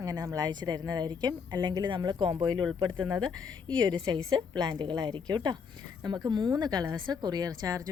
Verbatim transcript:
അങ്ങനെ നമ്മൾ അയച്ചു തരുന്നതായിരിക്കും. അല്ലെങ്കിൽ നമ്മൾ കോംബോയിൽ ഉൾപ്പെടുത്തുന്നത് ഈ ഒരു സൈസ് പ്ലാന്റുകളായിരിക്കും കേട്ടോ. നമുക്ക് മൂന്ന് കളേഴ്സ് കൊറിയർ ചാർജ്